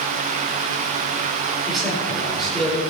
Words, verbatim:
He said, still